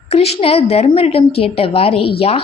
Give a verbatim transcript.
கிருஷ்ணர் தர்மரிடம் கேட்டவாறே யாக